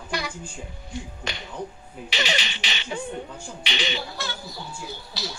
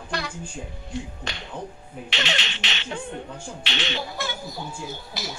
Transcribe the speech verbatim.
精选日古窑，每逢星期一至四晚上九点，高富空间。